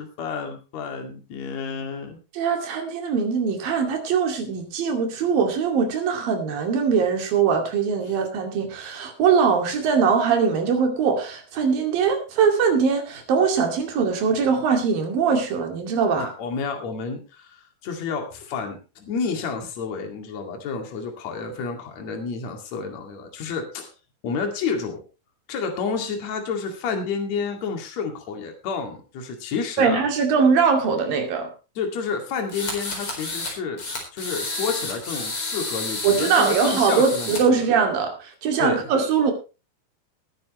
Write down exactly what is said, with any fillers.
饭饭店。这家餐厅的名字，你看它就是你记不住，所以我真的很难跟别人说我要推荐的这家餐厅，我老是在脑海里面就会过饭店店饭饭店，等我想清楚的时候，这个话题已经过去了，你知道吧？我们要我们就是要反逆向思维，你知道吧？这种时候就考验非常考验这逆向思维能力了，就是我们要记住。这个东西它就是饭颠颠更顺口，也更就是其实、啊、对，它是更绕口的那个，就就是饭颠颠，它其实是就是说起来更适合于。我知道有好多词都是这样的，就像克苏鲁。